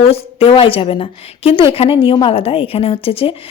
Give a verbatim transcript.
Pose দেওয়াই যাবে না। কিন্তু এখানে নিয়ম আলাদা, এখানে হচ্ছে যে